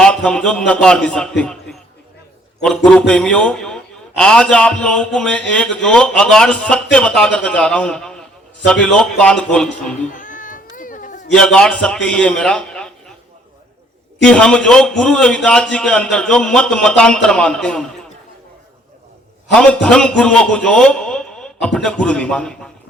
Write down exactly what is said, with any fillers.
बात हम जो नकार नहीं सकते। और गुरु प्रेमियों, आज आप लोगों को मैं एक जो अगाध सत्य बता करके जा रहा हूं, सभी लोग कान खोल के सुनिए। ये अगाध सत्य ये मेरा कि हम जो गुरु रविदास जी के अंदर जो मत मतांतर मानते हैं, हम धर्म गुरुओं को जो अपने गुरु नहीं मानते।